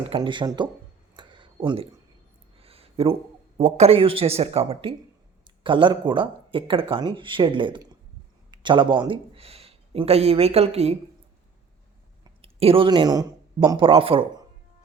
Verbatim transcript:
కండిషన్తో ఉంది. మీరు ఒక్కరే యూజ్ చేశారు కాబట్టి కలర్ కూడా ఎక్కడ కానీ షేడ్ లేదు, చాలా బాగుంది. ఇంకా ఈ వెహికల్కి ఈరోజు నేను బంపర్ ఆఫర్